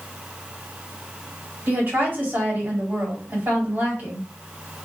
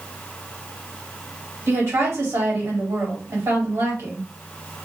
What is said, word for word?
She had tried society and the world, and found them lacking.